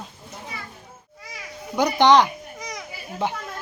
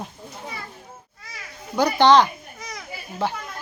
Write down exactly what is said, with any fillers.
ಬರುತ್ತಾ ಬಾ.